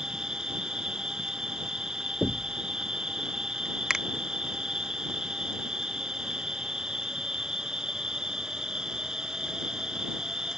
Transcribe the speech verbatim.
(no speech)